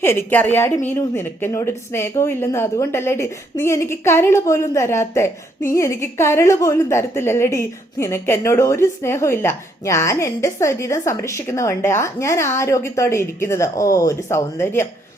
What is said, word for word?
എനിക്കറിയാടി മീനു, നിനക്കെന്നോടൊരു സ്നേഹവും ഇല്ലെന്ന്. അതുകൊണ്ടല്ലേടി നീ എനിക്ക് കരൾ പോലും തരാത്തെ. നീ എനിക്ക് കരൾ പോലും തരത്തില്ലല്ലേടി. നിനക്കെന്നോട് ഒരു സ്നേഹവും ഇല്ല. ഞാൻ എൻ്റെ ശരീരം സംരക്ഷിക്കുന്നതുകൊണ്ട് ഞാൻ ആരോഗ്യത്തോടെ ഇരിക്കുന്നത്. ഓ ഒരു സൗന്ദര്യം.